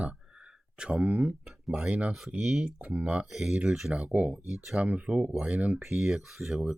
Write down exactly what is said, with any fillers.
점 마이너스 이, a를 지나고 이차 함수 y는 bx 제곱의